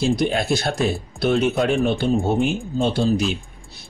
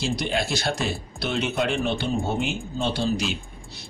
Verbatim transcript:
কিন্তু একই সাথে তৈরি করে নতুন ভূমি, নতুন দ্বীপ।